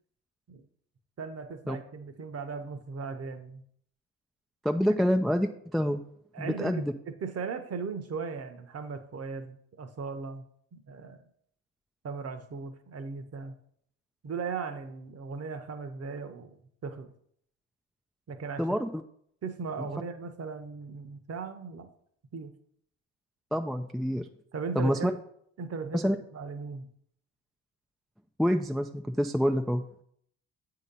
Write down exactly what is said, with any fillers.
استنى تسمع طب الكلمتين بعدها بنص ساعة تاني. طب ده كلام اديك انت اهو يعني بتقدم. التسعينات حلوين شوية، يعني محمد فؤاد، أصالة، آه، تامر عاشور، أليسا، دول يعني الأغنية خمس دقايق وتخلص. لكن بس عشان برضه تسمع الف- أغنية مثلا ساعة، لا كتير. طبعا كتير. طب أنت طب ما سمعت بتحب أنت بتحب مثلا تسمع لمين؟ ويجز مثلا، كنت لسه بقول لك اهو.